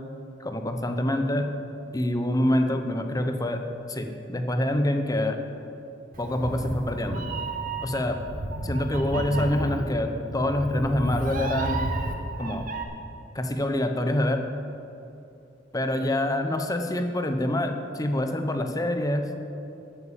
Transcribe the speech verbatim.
como constantemente, y hubo un momento, creo que fue, sí, después de Endgame, que poco a poco se fue perdiendo. O sea, siento que hubo varios años en los que todos los estrenos de Marvel eran como casi que obligatorios de ver, pero ya no sé si es por el tema, sí, puede ser por las series,